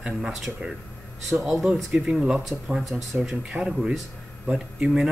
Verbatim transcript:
and MasterCard. So although it's giving lots of points on certain categories, but you may not